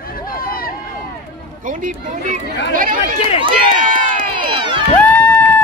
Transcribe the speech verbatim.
Go deep, go deep. Why don't I get it? Yeah!